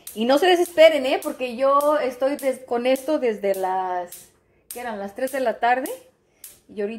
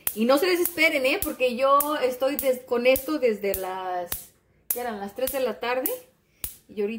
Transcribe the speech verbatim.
Y no se desesperen, ¿eh? Porque yo estoy con esto desde las... ¿Qué eran? Las tres de la tarde. Y ahorita